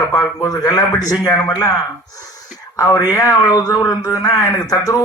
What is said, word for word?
பார்க்கும்போது கல்லாப்பட்டி சிங்காரம் எல்லாம் அவர் ஏன் அவ்வளவு தூரம் இருந்ததுன்னா எனக்கு தத்ரூ